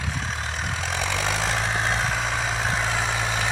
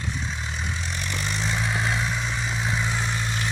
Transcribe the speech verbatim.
(no speech)